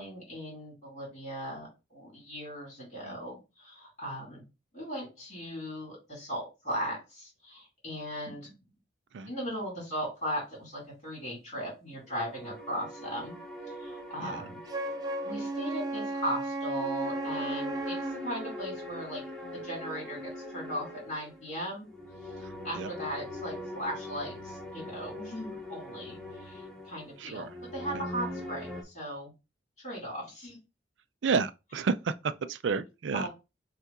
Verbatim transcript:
In Bolivia years ago, um, we went to the salt flats, and Okay. in the middle of the salt flats, it was like a three-day trip. You're driving across them. Yeah. Um, we stayed at this hostel, and it's the kind of place where, like, the generator gets turned off at nine p m. Yep. After that, it's like flashlights, you know, only kind of deal. Sure. But they have a hot spring, so trade-offs. Yeah. That's fair. Yeah.